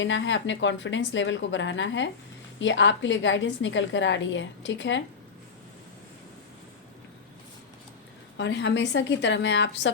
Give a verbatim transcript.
लेना है, अपने कॉन्फिडेंस लेवल को बढ़ाना है। ये आपके लिए गाइडेंस निकल कर आ रही है, ठीक है। और हमेशा की तरह मैं आप सब